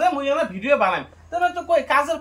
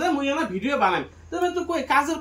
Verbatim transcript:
মই এটা ভিডিও বানাম তুমি তো কই কাজের